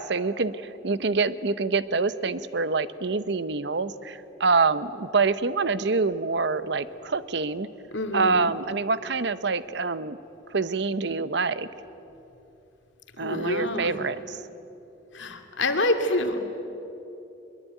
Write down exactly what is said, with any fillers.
So you can you can get you can get those things for like easy meals. Um, but if you want to do more like cooking, mm-hmm. um, I mean, what kind of like um, cuisine do you like? Um, what are your favorites? I like kind of